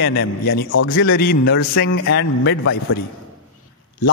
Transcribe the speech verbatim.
N M यानी auxiliary nursing and midwifery.